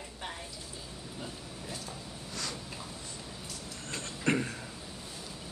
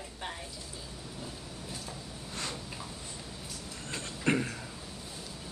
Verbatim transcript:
Goodbye, Jesse.